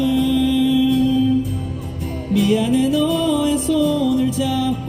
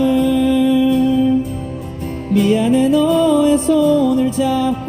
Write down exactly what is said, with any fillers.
미안해 너의 손을 잡고